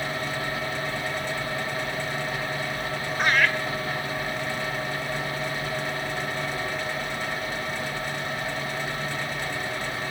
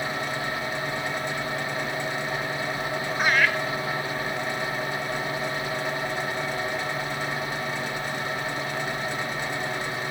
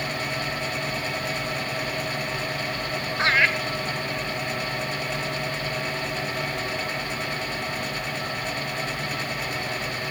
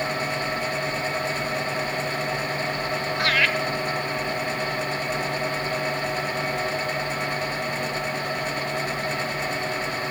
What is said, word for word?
(no speech)